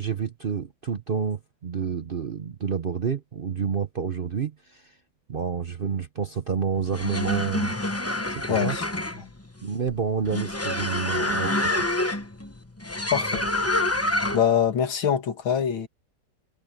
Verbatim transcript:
j'évite euh, tout le temps de, de, de l'aborder, ou du moins pas aujourd'hui. Bon, je, je pense notamment aux armements, et cetera. Ouais, Mais bon, la liste est longue. parfait. Bah, merci en tout cas et